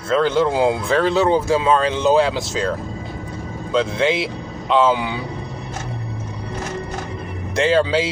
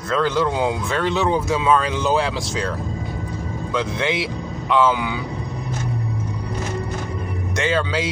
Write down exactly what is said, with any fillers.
Very little, very little of them are in low atmosphere, but they, um, they are made